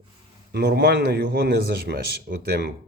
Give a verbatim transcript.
нормально його не зажмеш отим